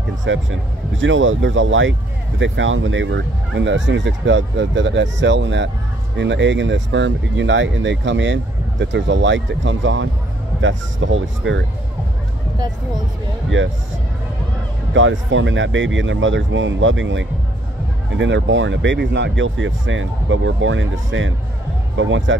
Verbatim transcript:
Conception. Did you know there's a light that they found when they were when the, as soon as the, the, the, that cell and that in the egg and the sperm unite and they come in, that there's a light that comes on? That's the Holy Spirit. That's the Holy Spirit? Yes. God is forming that baby in their mother's womb lovingly, and then they're born. A baby's not guilty of sin, but we're born into sin. But once that